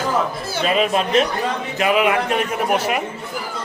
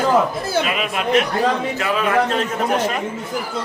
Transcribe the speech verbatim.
যারার birthday, যারার uncle এখানে বসা।